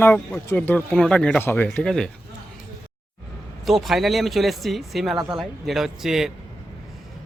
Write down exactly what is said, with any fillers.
না চোদ্দো পনেরোটা গেঁটে হবে, ঠিক আছে। তো ফাইনালি আমি চলে এসেছি সেই মেলাতলায়, যেটা হচ্ছে